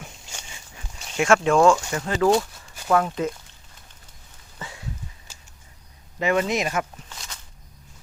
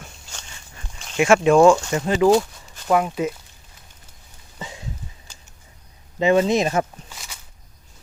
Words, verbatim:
โอเคครับเดี๋ยวจะให้ดูกวางเตะได้วันนี้นะครับ